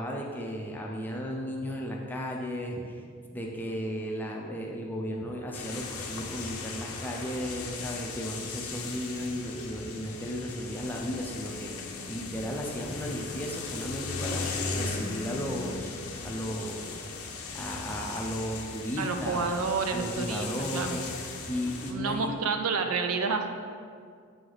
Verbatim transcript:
de que había niños en la calle, de que la, de, el gobierno hacía lo posible por limpiar las calles, ¿sabes? Llevándose a estos niños y, y, y no es que les resolvían la vida, sino que literal hacían una limpieza solamente para recibir a los a los a, a, a los turistas, a los jugadores, a los turistas, claro. y, y, no mostrando la realidad.